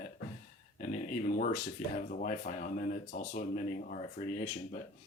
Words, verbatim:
And even worse, if you have the Wi-Fi on, then it's also emitting R F radiation. But